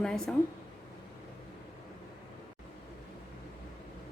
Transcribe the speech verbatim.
Nice sound.